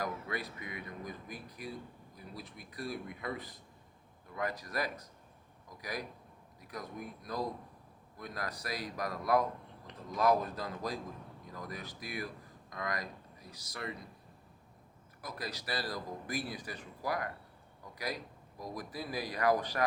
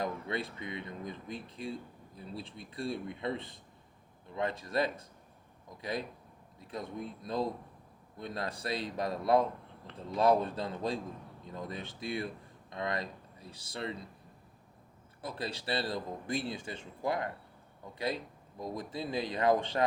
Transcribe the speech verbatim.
our grace period in which we could, in which we could rehearse the righteous acts, okay? Because we know we're not saved by the law, but the law was done away with. You know, there's still, all right, a certain, okay, standard of obedience that's required, okay? But within there, Yahweh Shai